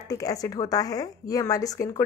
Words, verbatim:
lactic acid होता है, ये हमारी स्किन को